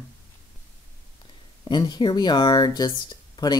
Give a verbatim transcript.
And here we are just putting